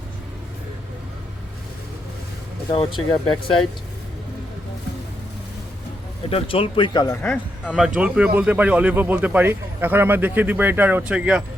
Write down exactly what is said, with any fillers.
এটা হচ্ছে গিয়ে ব্যাক সাইড, এটা জলপাই কালার। হ্যাঁ, আমরা জলপাইও বলতে পারি, অলিভও বলতে পারি। এখন আমরা দেখিয়ে দিব এটার হচ্ছে গিয়া